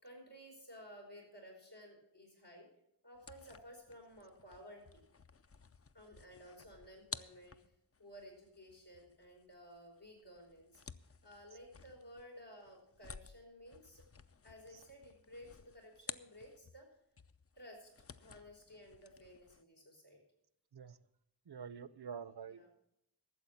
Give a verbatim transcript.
Countries uh, where corruption is high often suffers from uh, poverty um, and also unemployment, poor education, and uh, weak governance. Uh, like the word uh, corruption means, as I said, it breaks the corruption breaks the trust, honesty, and the fairness in the society. Yeah, yeah, you, you are right. Yeah.